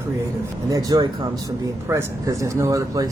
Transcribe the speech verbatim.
creative. And that joy comes from being present, because there's no other place